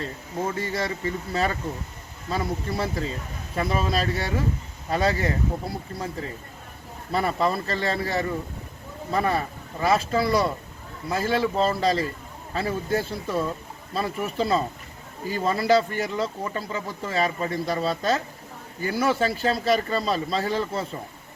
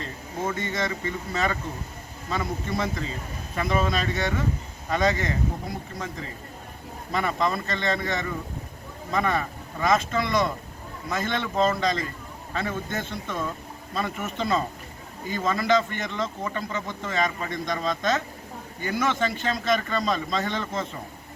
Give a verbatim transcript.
మోడీ గారి పిలుపు మేరకు మన ముఖ్యమంత్రి చంద్రబాబు నాయుడు గారు, అలాగే ఉప ముఖ్యమంత్రి మన పవన్ కళ్యాణ్ గారు మన రాష్ట్రంలో మహిళలు బాగుండాలి అనే ఉద్దేశంతో మనం చూస్తున్నాం. ఈ వన్ అండ్ హాఫ్ ఇయర్లో కూటమి ప్రభుత్వం ఏర్పడిన తర్వాత ఎన్నో సంక్షేమ కార్యక్రమాలు మహిళల కోసం